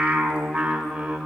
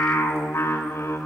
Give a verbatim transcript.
(no speech)